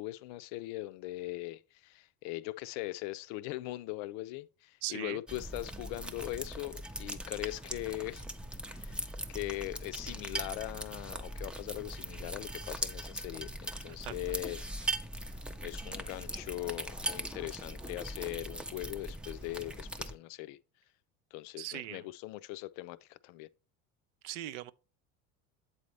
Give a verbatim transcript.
es una serie donde, eh, yo qué sé, se destruye el mundo o algo así, y Sí. luego tú estás jugando eso y crees que, que es similar a, o que va a pasar algo similar a lo que pasa en esa serie. Entonces, es un gancho muy interesante hacer un juego después de, después de una serie. Entonces, me, Sí, me gustó mucho esa temática también. sí, digamos.